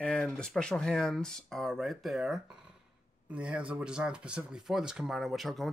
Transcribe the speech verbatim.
And the special hands are right there. And the hands that were designed specifically for this combiner, which I'll go into